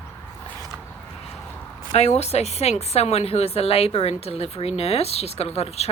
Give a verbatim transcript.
I also think someone who is a labour and delivery nurse, she's got a lot of